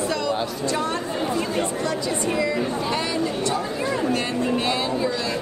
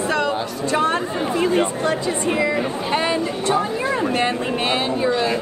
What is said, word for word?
So John from Feely's Clutch is here, and John, you're a manly man. You're a